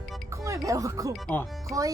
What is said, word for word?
콩을 배웠고 어. 거의